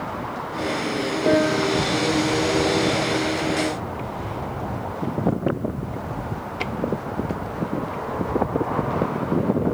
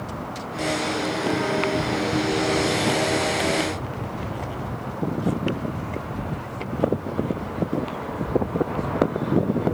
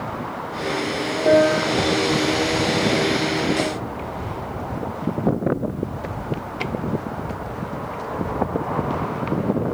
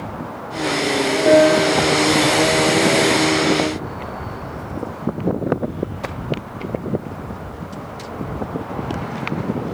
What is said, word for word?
(no speech)